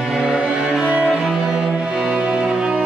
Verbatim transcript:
(no speech)